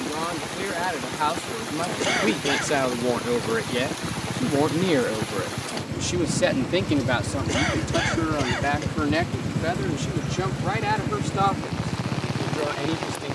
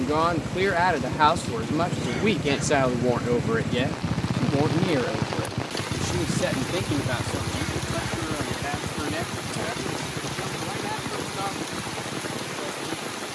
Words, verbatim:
Gone clear out of the house for as much as a week. Aunt Sally warn't over it yet. She warn't near over it. She was sitting thinking about something. You could touch her on the back of her neck with a feather and she would jump right out of her stocking.